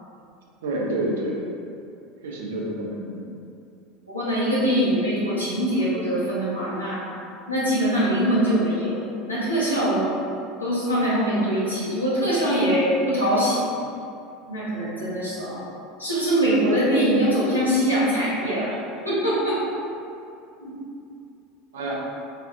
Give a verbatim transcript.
对对对，确实是这么回事。不过呢，一个电影里面如果情节不得分的话，那那基本上灵魂就没有了。那特效都是放在后面堆砌，如果特效也不讨喜，那可能真的是哦，是不是美国的电影要走向夕阳产业了？好呀。